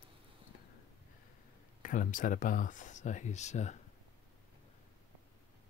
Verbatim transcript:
Callum's had a bath, so he's uh,